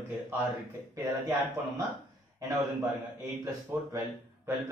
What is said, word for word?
இருக்கு, ஆறு இருக்கு. இப்போ இதெல்லாத்தையும் ஆட் பண்ணோம்னா என்ன வருதுன்னு பாருங்க. Eight plus four twelve, twelve